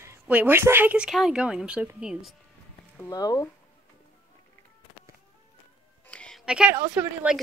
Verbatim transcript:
Wait, where the heck is Callie going? I'm so confused. Hello? My cat also really likes